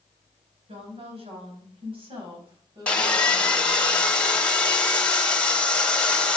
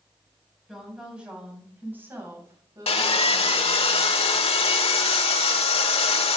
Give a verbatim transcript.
Jean Valjean himself built a wooden house.